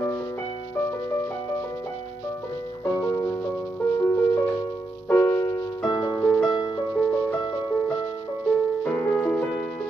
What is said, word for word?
(no speech)